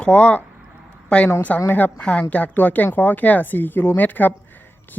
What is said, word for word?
ค้อไปหนองสังนะครับห่างจากตัวแก้งค้อแค่สี่กิโลเมตรครับ